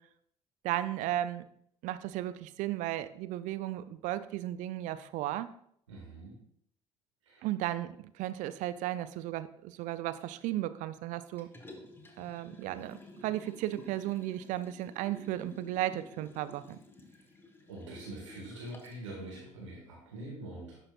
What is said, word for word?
dann, ähm, macht das ja wirklich Sinn, weil die Bewegung beugt diesen Dingen ja vor. Und dann könnte es halt sein, dass du sogar sogar so was verschrieben bekommst. Dann hast du, ähm, ja, 'ne qualifizierte Person, die dich da 'n bisschen einführt und begleitet für 'n paar Wochen.